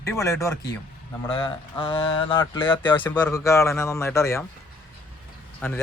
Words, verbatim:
അടിപൊളിയായിട്ട് വർക്ക് ചെയ്യും. നമ്മുടെ നാട്ടിൽ അത്യാവശ്യം പേർക്കൊക്കെ ആളെന്നെ നന്നായിട്ട് അറിയാം.